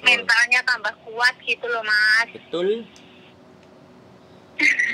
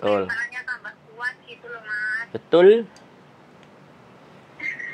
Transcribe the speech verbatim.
mentalnya tambah kuat gitu loh Mas. Betul.